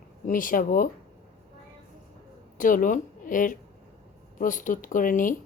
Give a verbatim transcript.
মিশাবো। চলুন এর প্রস্তুত করে নিই।